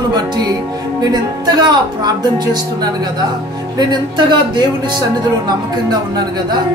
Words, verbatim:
బట్టి నేను ఎంతగా ప్రార్థన చేస్తున్నాను కదా, నేను ఎంతగా దేవుని సన్నిధిలో నమ్మకంగా ఉన్నాను కదా.